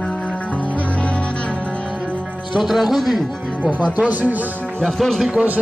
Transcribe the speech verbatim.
Στο τραγούδι ο Φατώσης, γι' αυτός δίκος